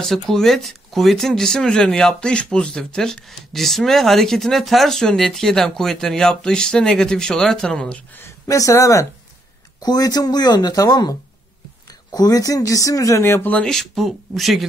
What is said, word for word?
Kuvvet, kuvvetin cisim üzerine yaptığı iş pozitiftir. Cisme hareketine ters yönde etki eden kuvvetlerin yaptığı iş ise negatif iş olarak tanımlanır. Mesela ben kuvvetin bu yönde, tamam mı? Kuvvetin cisim üzerine yapılan iş bu, bu şekilde.